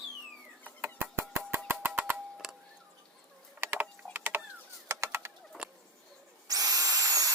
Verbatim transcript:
(no speech)